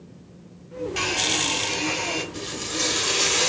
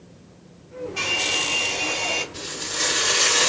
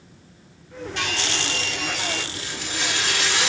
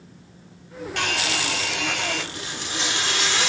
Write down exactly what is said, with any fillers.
(no speech)